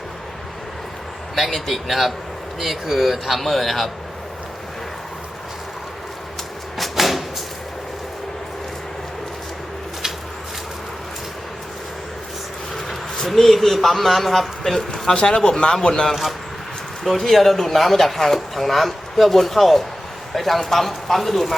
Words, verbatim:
แมกเนติกนะครับนี่คือไทม์เมอร์นะครับส่วนนี้คือปั๊มน้ำนะครับเป็นเขาใช้ระบบน้ำวนนะครับโดยที่เราจะดูดน้ำมาจากทางถังน้ำเพื่อวนเข้าไปทางปั๊มปั๊มจะดูดน้